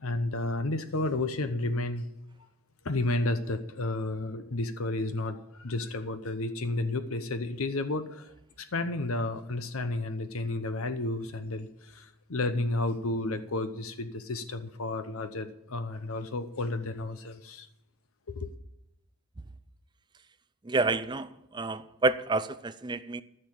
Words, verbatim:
And the undiscovered ocean remain remind us that uh, discovery is not just about uh, reaching the new places. It is about expanding the understanding and changing the values and uh, learning how to like coexist with the system far larger uh, and also older than ourselves. Yeah, you know, um, what also fascinates me